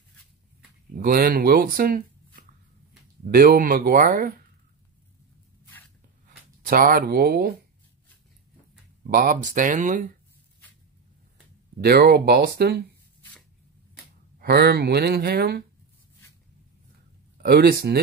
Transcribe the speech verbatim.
Glenn Wilson, Bill McGuire, Todd Wool, Bob Stanley, Daryl Boston, Herm Winningham, Otis Nick.